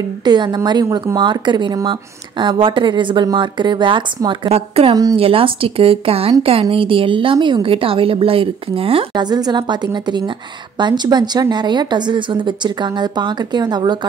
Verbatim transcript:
Red அந்த மாதிரி உங்களுக்கு மார்க்கர் வேணுமா, water erasable marker, wax marker, பக்ரம், elastic, can can இது எல்லாமே இவங்ககிட்ட அவைலபிளாக இருக்குங்க. டசில்ஸ் எல்லாம் பார்த்தீங்கன்னா தெரியுங்க, பஞ்ச் பஞ்சாக நிறைய டசில்ஸ் வந்து வச்சுருக்காங்க. அது பார்க்குறக்கே வந்து அவ்வளோ